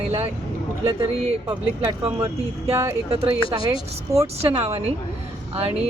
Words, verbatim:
महिला कुठल्या तरी पब्लिक प्लॅटफॉर्मवरती इतक्या एकत्र येत आहे स्पोर्ट्सच्या नावाने आणि